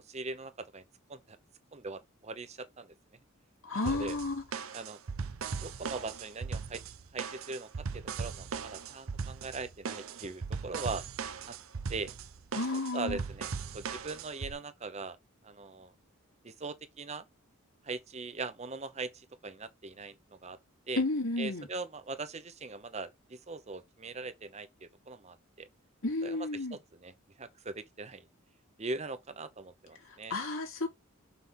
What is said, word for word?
押し入れの中とかに突っ込んだ突っ込んで終わ終わりにしちゃったんですね。なので、ああの、どこの場所に何を配配置するのかっていうところもまだちゃんと考えられてないっていうところはあって、あ、一つはですね、こう自分の家の中が、あの、理想的な配置や物の配置とかになっていないのがあっうて、で、んうん。それを、ま、私自身がまだ理想像を決められてないっていうところもあって、うそれがまずーん。一つね、リラックスできてない理由なのかなと思ってますね。ああ、そっ